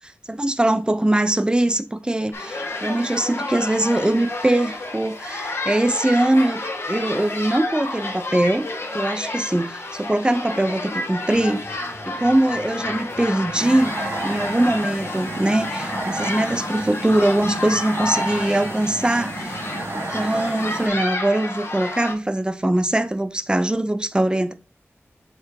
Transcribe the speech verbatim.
Você pode falar um pouco mais sobre isso? Porque realmente eu sinto que às vezes eu eu me perco. Eh, esse ano eu eu não coloquei no papel, eu acho que assim, se eu colocar no papel eu vou ter que cumprir, e como eu já me perdi em algum momento, né, nessas metas para o futuro, algumas coisas não consegui alcançar, então eu falei: "Não, agora eu vou colocar, vou fazer da forma certa, vou buscar ajuda, vou buscar orienta"